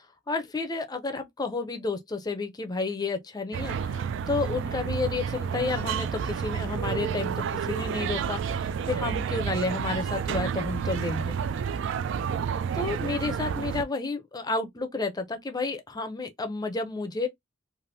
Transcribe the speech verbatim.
और फिर अगर आप कहो भी दोस्तों से भी कि भाई ये अच्छा नहीं है, तो उनका भी ये रिएक्शन होता है, यार हमें तो किसी ने, हमारे टाइम तो किसी ने नहीं रोका, तो हम क्यों ना लें, हमारे साथ हुआ है तो हम तो लेंगे। तो मेरे साथ मेरा वही आउटलुक रहता था कि भाई हमें अब म जब मुझे